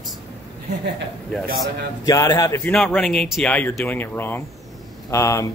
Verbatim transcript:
Yes. Gotta have. Gotta have. If you're not running A T I, you're doing it wrong. Um,